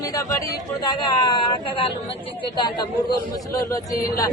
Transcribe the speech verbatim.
మీద పడి ఇప్పుడు దాకా అక్కగాళ్ళు మంచి చెడ్డ అంట మూడు రోజులు ముసలోళ్ళు వచ్చి